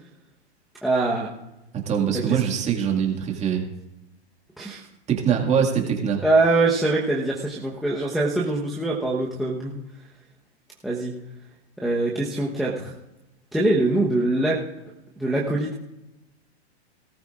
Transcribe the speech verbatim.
Euh, Attends, parce et que moi, puis, je sais que j'en ai une préférée. Tekna. Ouais, c'était Tekna. ah ouais, je savais que t'allais dire ça, je sais pas pourquoi. Genre, c'est la seule dont je me souviens à part l'autre euh, Blue. Vas-y. Euh, question quatre. Quel est le nom de l'ac- de l'acolyte